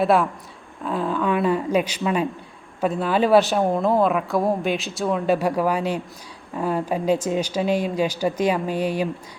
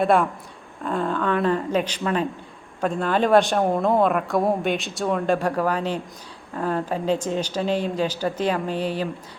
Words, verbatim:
ആണ് ലക്ഷ്മണൻ. പതിനാല് വർഷം ഊണും ഉറക്കവും ഉപേക്ഷിച്ചുകൊണ്ട് ഭഗവാനെ തൻ്റെ ജ്യേഷ്ഠനെയും ജ്യേഷ്ഠത്തി അമ്മയെയും